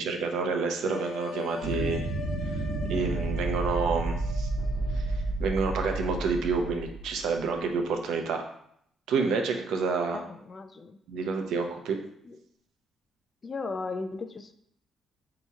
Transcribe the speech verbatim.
ricercatori all'estero vengono chiamati in, vengono, vengono pagati molto di più, quindi ci sarebbero anche più opportunità. Tu invece che cosa, Immagino. di cosa ti occupi? Io invece